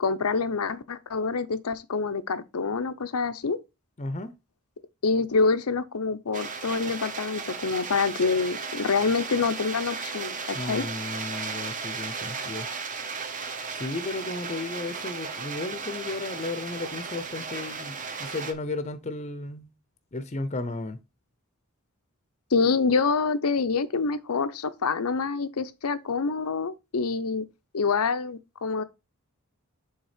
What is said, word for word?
comprarle más rascadores de estos así como de cartón o cosas así. Uh-huh. Y distribuírselos como por todo el departamento, como para que realmente no tengan opción, ¿cachai? Mm, sí, tiene sentido. Sí, pero como te digo, eso, yo como que ahora la verdad me lo pienso bastante, quizás ya no quiero tanto el, el sillón cama, weón. Sí, yo te diría que mejor sofá nomás y que sea cómodo y igual como